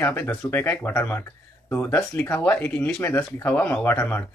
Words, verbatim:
यहाँ पे दस रुपए का एक वाटर मार्क, तो दस लिखा हुआ, एक इंग्लिश में दस लिखा हुआ वाटर मार्क।